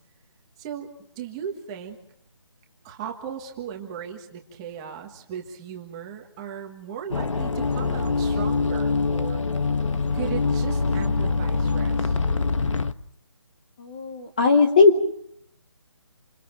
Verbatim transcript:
So, do you think couples who embrace the chaos with humor are more likely to come out stronger, or could it just amplify stress? Oh, I think